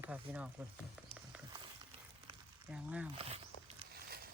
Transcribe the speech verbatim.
ค่ะพี่น้องคนยางงามค่ะ